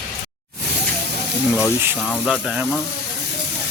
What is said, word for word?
ਲਓ ਜੀ ਸ਼ਾਮ ਦਾ ਟਾਈਮ ਆ